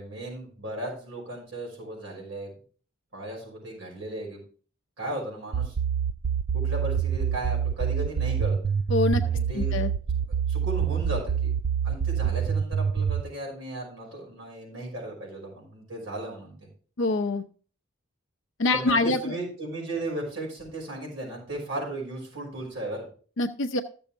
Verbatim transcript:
Main बऱ्याच लोकांच्या सोबत झालेलं आहे. माझ्यासोबतही घडलेलं आहे, की काय होतं ना, माणूस कुठल्या परिस्थितीत काय आपलं कधी-कधी नाही कळत हो, नक्कीच आणि ते नाही कळत. चुकून होऊन जातं, की आणि ते झाल्याच्या नंतर आपल्याला कळतं, की यार मी यार नव्हतो नाही नाही करायला पाहिजे होतं म्हणून ते झालं म्हणून ते. हो. नाही पण नक्कीच माझ्याकडे तुम्ही तुम्ही जे वेबसाईट्स ते सांगितले ना, ते फार युजफुल टूल्स आहे बरं. नक्कीच